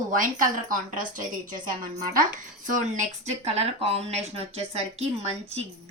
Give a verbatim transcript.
Wine colour contrast అయితే ఇచ్చేసామన్నమాట. So next colour combination వచ్చేసరికి మంచి